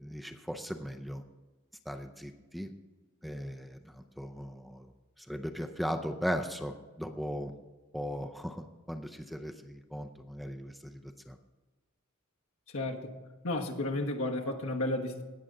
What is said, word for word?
Dici: "Forse è meglio stare zitti, ehm, tanto sarebbe più a fiato perso dopo un po' quando ci si è resi conto magari di questa situazione." Certo. No, sicuramente guarda hai fatto una bella dis